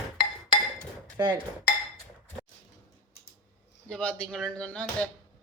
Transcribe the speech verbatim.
சரி. இதை பார்த்தீங்கன்னு சொன்னால் அந்த